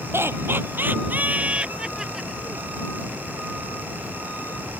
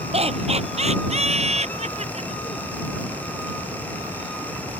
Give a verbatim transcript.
(no speech)